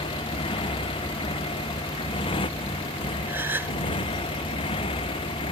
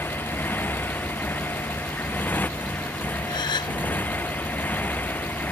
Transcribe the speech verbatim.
(no speech)